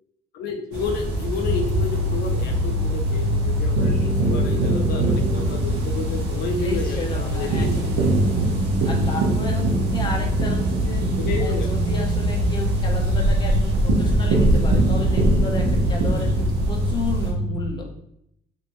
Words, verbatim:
আমি জীবনে জীবনে ইন্টারনেটের প্রভাব এত পড়েছে যে আমরা মানে জায়গাটা অনেক কথা বলতে সবাই মিলে সেটা আর তারপরে হচ্ছে আরেকটা হচ্ছে যদি আসলে কেউ খেলাধুলাটাকে একদম প্রফেশনালি নিতে পারে তবে দেখুন দাদা একটা খেলোয়াড়ের প্রচুর মূল্য